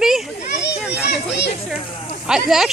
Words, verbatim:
Take a picture. I,